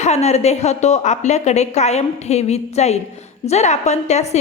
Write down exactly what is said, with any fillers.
हा नरदेह तो आपल्याकडे कायम ठेवीत जाईल. जर आपण त्या